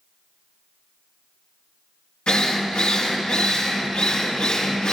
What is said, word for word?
(no speech)